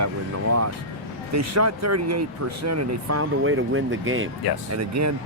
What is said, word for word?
When they lost, they shot thirty-eight percent and they found a way to win the game. Yes. And again,